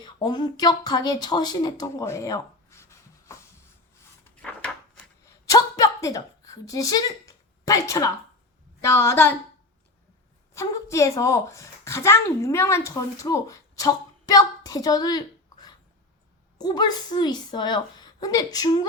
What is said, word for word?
엄격하게 처신했던 거예요. 척벽대전 그 짓을 밝혀라. 따단. 삼국지에서 가장 유명한 전투 적벽대전을 꼽을 수 있어요. 근데 중국